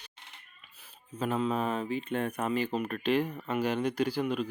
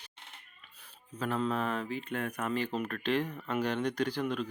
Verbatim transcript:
இப்ப நம்ம வீட்ல சாமிய கும்பிட்டுட்டு, அங்கருந்து திருச்செந்தூருக்கு